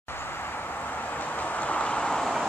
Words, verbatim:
(no speech)